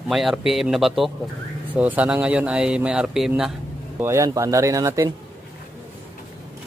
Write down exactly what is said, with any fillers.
may R P M na ba to? So sana ngayon ay may R P M na. So ayan, paandarin na natin.